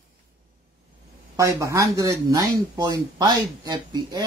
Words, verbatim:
five hundred nine point five F P S